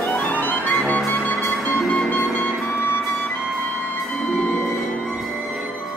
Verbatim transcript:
(no speech)